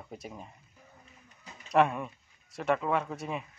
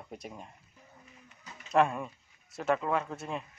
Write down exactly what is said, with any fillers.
kucingnya. Ah, ini sudah keluar kucingnya.